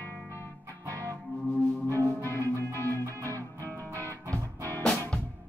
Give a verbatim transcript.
(no speech)